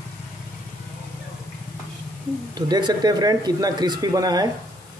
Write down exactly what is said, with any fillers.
तो देख सकते हैं फ्रेंड कितना क्रिस्पी बना है।